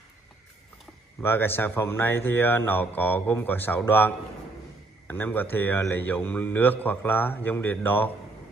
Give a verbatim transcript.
Và cái sản phẩm này thì nó có gồm có sáu đoạn, anh em có thể lấy dùng nước hoặc là dùng để đo